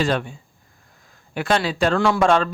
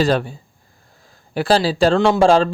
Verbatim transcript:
যাবে। এখানে তেরো নম্বর আর